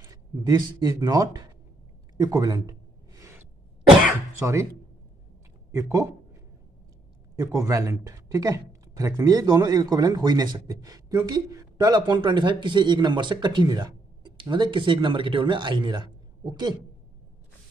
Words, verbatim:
this is not equivalent. Sorry eco equivalent, ठीक है, fraction, ये दोनों इक्विवेलेंट हो ही नहीं सकते क्योंकि ट्वेल्व अपॉन ट्वेंटी फाइव किसी एक नंबर से कट ही नहीं रहा, मतलब किसी एक नंबर के टेबल में आ ही नहीं रहा। ओके।